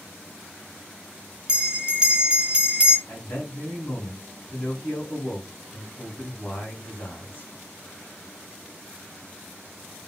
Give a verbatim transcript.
At that very moment, Pinocchio awoke and opened wide his eyes.